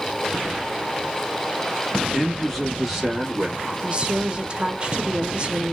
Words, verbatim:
End user of the sand web. Monsieur is attached to the embassy.